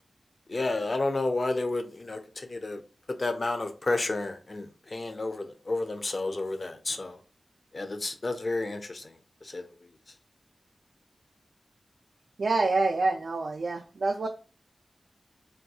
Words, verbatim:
Yeah, I don't know why they would you know continue to put that amount of pressure and pain over the, over themselves over that. So yeah, that's that's very interesting to say the least. Yeah, yeah, yeah. No, uh, yeah. That's what